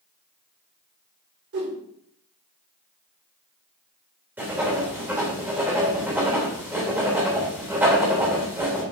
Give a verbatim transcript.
(no speech)